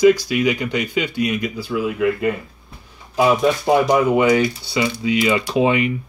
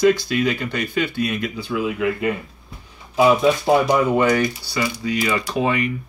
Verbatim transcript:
sixty, they can pay fifty and get this really great game. Uh, Best Buy, by the way, sent the uh, coin